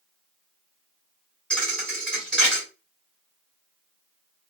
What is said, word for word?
(no speech)